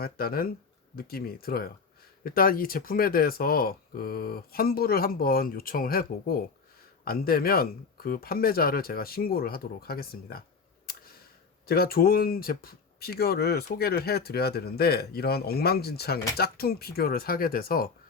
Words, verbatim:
했다는 느낌이 들어요. 일단 이 제품에 대해서 그 환불을 한번 요청을 해보고 안 되면 그 판매자를 제가 신고를 하도록 하겠습니다. 제가 좋은 제품 피규어를 소개를 해 드려야 되는데 이런 엉망진창의 짝퉁 피규어를 사게 돼서